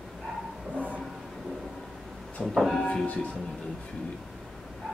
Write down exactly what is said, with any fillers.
Sometimes you feel it, sometimes you don't feel it.